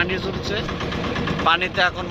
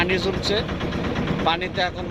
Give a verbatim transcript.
পানি ঝুলছে, পানিতে এখন